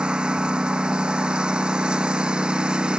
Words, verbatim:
(no speech)